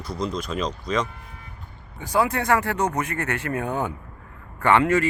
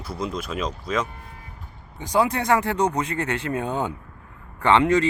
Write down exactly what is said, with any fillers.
부분도 전혀 없고요. 썬팅 상태도 보시게 되시면 그 앞유리